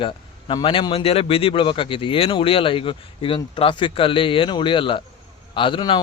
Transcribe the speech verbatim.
ನಮ್ಮ ಮನೆ ಮಂದಿ ಎಲ್ಲ ಬೀದಿ ಬಿಡ್ಬೇಕಾಗಿತ್ತು, ಏನು ಉಳಿಯಲ್ಲ. ಈಗ ಈಗ ಟ್ರಾಫಿಕ್ಕಲ್ಲಿ ಏನು ಉಳಿಯಲ್ಲ. ಆದರೂ ನಾವು